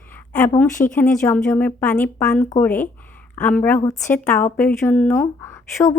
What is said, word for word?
এবং সেখানে জমজমের পানি পান করে আমরা হচ্ছে তাওয়াফের জন্য সবুজ